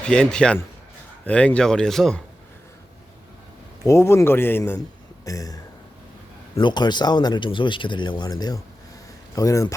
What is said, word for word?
비엔티안 여행자 거리에서 오 분 거리에 있는 예, 로컬 사우나를 좀 소개시켜 드리려고 하는데요. 여기는